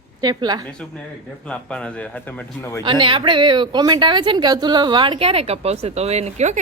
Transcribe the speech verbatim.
ટેફલા મેસુબને ટેફલા આપવાના છે. હા તો મેડમ ને વઈ અને આપણે કોમેન્ટ આવે છે ને કે અતુલ વાળ ક્યારે કપાવશે, તો હવે એને કયો કે